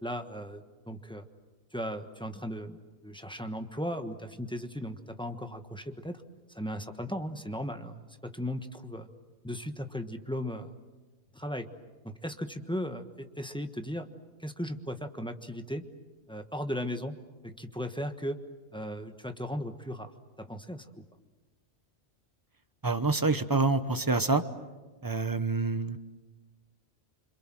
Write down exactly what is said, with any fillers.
Là, heu, donc heu, tu as tu es en train de de chercher un emploi ou tu as fini tes études, donc tu as pas encore raccroché peut-être. Ça met un certain temps, hein, c'est normal, hein. C'est pas tout le monde qui trouve, heu, de suite après le diplôme, heu, travail. Donc est-ce que tu peux, heu, e essayer de te dire: «Qu'est-ce que je pourrais faire comme activité, heu, hors de la maison, heu, qui pourrait faire que, heu, tu vas te rendre plus rare?» Tu as pensé à ça ou pas? Alors non, c'est vrai que j'ai pas vraiment pensé à ça. Hem